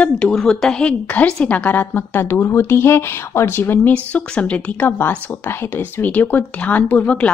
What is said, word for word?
सब दूर होता है, घर से नकारात्मकता दूर होती है और जीवन में सुख समृद्धि का वास होता है। तो इस वीडियो को ध्यानपूर्वक